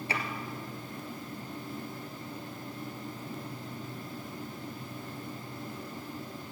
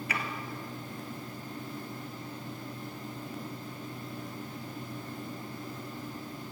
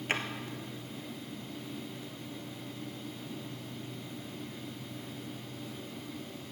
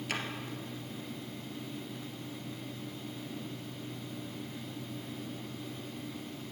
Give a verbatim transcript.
(no speech)